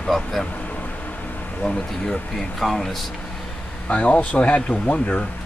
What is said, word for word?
about them, along with the European colonists. I also had to wonder